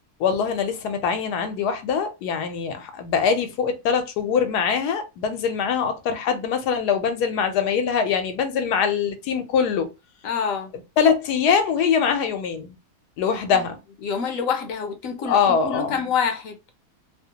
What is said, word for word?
والله انا لسه متعين عندي واحده، يعني بقالي فوق الثلاث شهور معاها، بنزل معاها اكتر حد. مثلا لو بنزل مع زمايلها، يعني بنزل مع التيم كله اه. ثلاث ايام وهي معاها يومين لوحدها. يومين لوحدها والتيم كله، التيم اه كله كام اه واحد؟